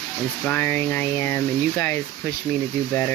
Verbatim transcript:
inspiring I am, and you guys push me to do better.